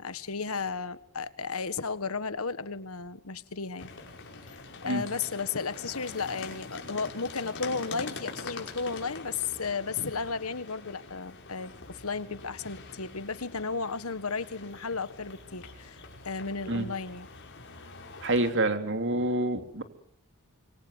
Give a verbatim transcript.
اشتريها اقيسها واجربها الاول قبل ما ما اشتريها يعني. آه بس بس الاكسسوارز لا يعني هو ممكن اطلبها اونلاين، في اكسسوارز اطلبها اونلاين بس بس الاغلب يعني برضو لا آه اوفلاين بيبقى احسن بكتير، بيبقى فيه تنوع اصلا فرايتي في المحل اكتر بكتير آه من الاونلاين يعني. حقيقي فعلا. و